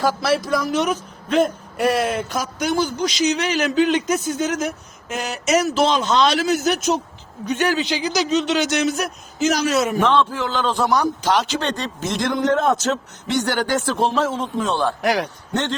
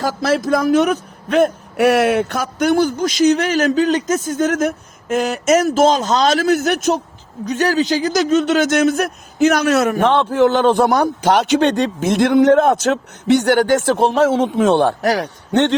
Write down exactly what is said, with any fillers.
katmayı planlıyoruz ve e, kattığımız bu şiveyle birlikte sizleri de e, en doğal halimizle çok güzel bir şekilde güldüreceğimize inanıyorum. Ne yani. yapıyorlar o zaman? Takip edip bildirimleri açıp bizlere destek olmayı unutmuyorlar. Evet. Ne diyor?